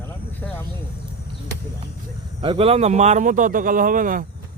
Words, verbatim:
আমি বললাম না মার মতো অত কালো হবে না।